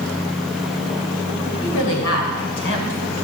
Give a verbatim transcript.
We really had contempt